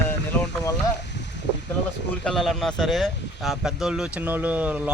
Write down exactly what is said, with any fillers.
నిలవ ఉండటం వల్ల ఈ పిల్లలు స్కూల్కి వెళ్ళాలన్నా సరే పెద్దోళ్ళు చిన్నోళ్ళు